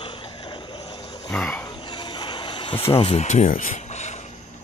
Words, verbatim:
Wow. That sounds intense.